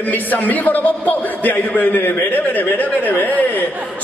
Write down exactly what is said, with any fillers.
Mis amigos, de ahí viene, vere, vere, vere, vere, vere.